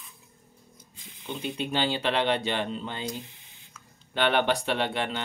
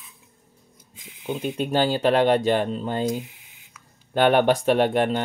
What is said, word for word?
kung titignan nyo talaga dyan, may lalabas talaga na